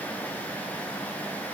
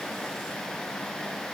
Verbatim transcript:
(no speech)